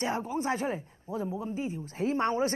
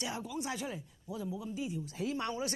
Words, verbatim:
隻係講晒出嚟，我就冇咁低調，起碼我都識。